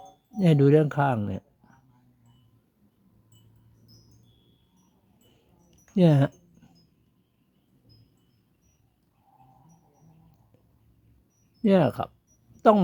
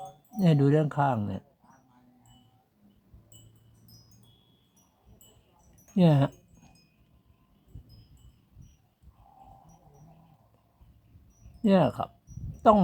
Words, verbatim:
เนี่ยดูด้านข้างเนี่ยเนี่ยฮะเนี่ยครับ